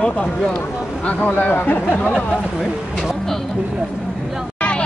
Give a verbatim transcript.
我当兵，俺看来俺们不行了。